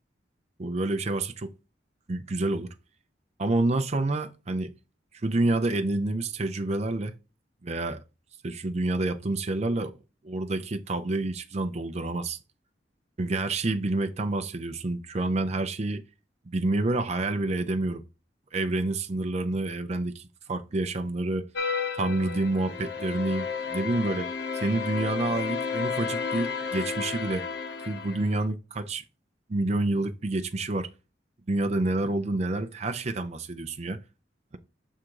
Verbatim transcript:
Bu böyle bir şey varsa çok gü- güzel olur. Ama ondan sonra hani şu dünyada edindiğimiz tecrübelerle veya işte şu dünyada yaptığımız şeylerle oradaki tabloyu hiçbir zaman dolduramazsın. Çünkü her şeyi bilmekten bahsediyorsun. Şu an ben her şeyi bilmeyi böyle hayal bile edemiyorum. Evrenin sınırlarını, evrendeki farklı yaşamları, Tanrı din muhabbetlerini, ne bileyim böyle senin dünyana ait en ufacık bir geçmişi bile, ki bu dünyanın kaç milyon yıllık bir geçmişi var. Dünyada neler oldu, neler, her şeyden bahsediyorsun ya.